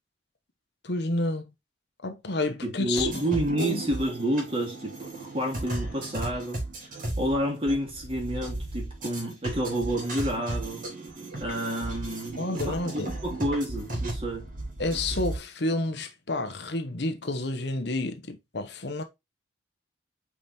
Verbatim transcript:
Pois não. Opá, é porque Tipo, no início das lutas, tipo, recuar um bocadinho no passado, ou dar um bocadinho de seguimento, tipo, com aquele robô melhorado, um, olha, olha, uma coisa, não sei. é só filmes, pá, ridículos hoje em dia. Tipo, pá, funa-